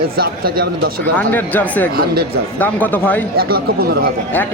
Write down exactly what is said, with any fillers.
জাতটাকে আপনি দর্শক hundred jersey, hundred jersey. দাম কত ভাই? এক লক্ষ পনেরো হাজার।